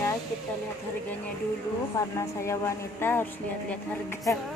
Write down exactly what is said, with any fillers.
Ya, kita lihat harganya dulu karena saya wanita harus lihat-lihat harga.